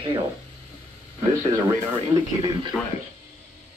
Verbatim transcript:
Hail. This is a radar-indicated threat.